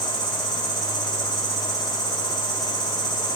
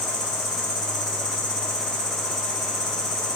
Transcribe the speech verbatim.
(no speech)